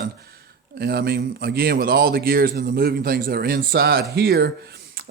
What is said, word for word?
And I mean, again, with all the gears and the moving things that are inside here,